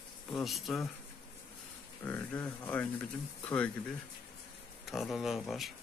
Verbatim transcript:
Burası da böyle aynı bizim köy gibi tarlalar var.